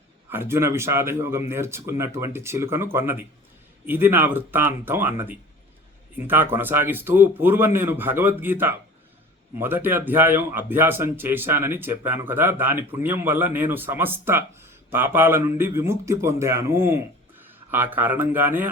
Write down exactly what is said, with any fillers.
అర్జున విషాదయోగం నేర్చుకున్నటువంటి చిలుకను కొన్నది. ఇది నా వృత్తాంతం అన్నది. ఇంకా కొనసాగిస్తూ, పూర్వం నేను భగవద్గీత మొదటి అధ్యాయం అభ్యాసం చేశానని చెప్పాను కదా, దాని పుణ్యం వల్ల నేను సమస్త పాపాల నుండి విముక్తి పొందాను. ఆ కారణంగానే